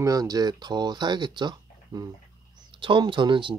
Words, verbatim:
그러면 이제 더 사야겠죠. 음. 처음 저는 진짜